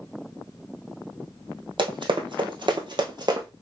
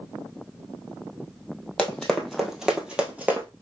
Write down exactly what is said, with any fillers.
(no speech)